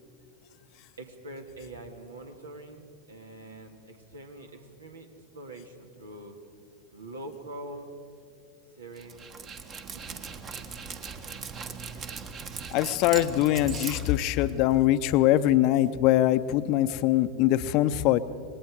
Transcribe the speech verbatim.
expert A I monitoring, and extreme, extreme exploration through low-code, serene. I've started doing a digital shutdown ritual every night where I put my phone in the phone foil